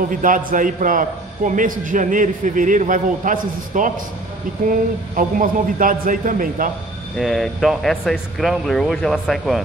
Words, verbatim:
Novidades aí para começo de janeiro e fevereiro, vai voltar esses estoques e com algumas novidades aí também, tá? É, então essa Scrambler hoje ela sai quanto?